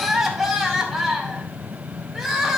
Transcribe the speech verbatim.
(no speech)